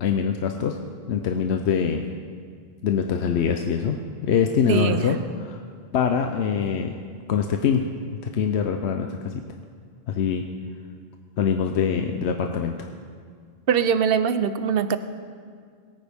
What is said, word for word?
hay menos gastos en términos de, de nuestras salidas y eso. He destinado Sí, eso para, eh, con este fin, este fin de ahorrar para nuestra casita. Así salimos de, del apartamento. pero yo me la imagino como una